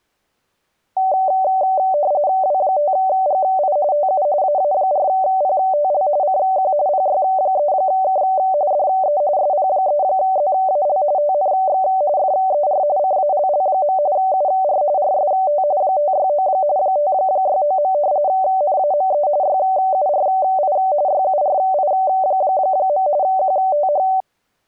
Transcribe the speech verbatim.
(no speech)